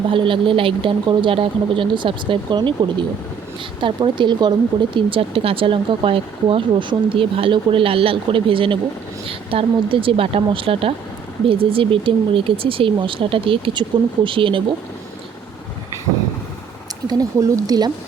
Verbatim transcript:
ভালো লাগলে like done করো, যারা এখনও পর্যন্ত সাবস্ক্রাইব করোনি করে দিও। তারপরে তেল গরম করে তিন চারটে কাঁচা লঙ্কা, কয়েক কোয়া রসুন দিয়ে ভালো করে লাল লাল করে ভেজে নেব। তার মধ্যে যে বাটা মশলাটা ভেজে যে বেটে রেখেছি সেই মশলাটা দিয়ে কিছুক্ষণ কষিয়ে নেব। এখানে হলুদ দিলাম,